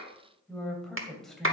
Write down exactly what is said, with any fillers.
You are a perfect stranger.